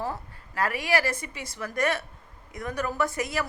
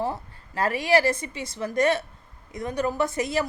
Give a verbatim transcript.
நிறைய ரெசிபீஸ் வந்து இது வந்து ரொம்ப செய்ய